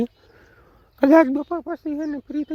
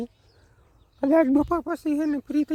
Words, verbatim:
કદાચ બપોર પછી એને ફ્રી